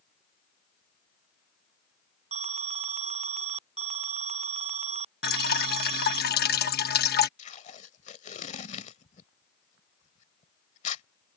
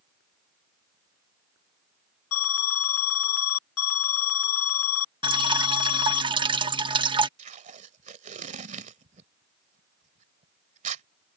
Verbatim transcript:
(no speech)